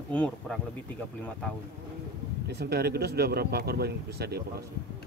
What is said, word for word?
umur kurang lebih tiga puluh lima tahun. Ya, sampai hari kedua sudah berapa korban yang bisa dievakuasi?